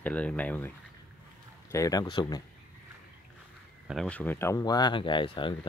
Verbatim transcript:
chạy lên đường này mọi người, chạy đám cao su này, mà đám cao su này trống quá, gài sợ người ta